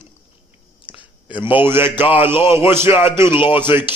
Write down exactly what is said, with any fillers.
And Moses, that God, Lord, what should I do? The Lord said,